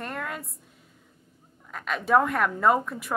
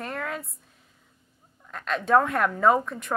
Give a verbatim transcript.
parents don't have no control